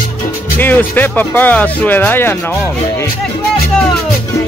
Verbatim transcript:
Y usted, papá, a su edad ya no, viejito.